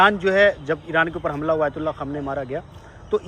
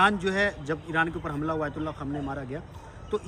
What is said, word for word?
Iran जो है, जब ईरान के ऊपर हमला हुआ आयतुल्लाह ख़amenei मारा गया तो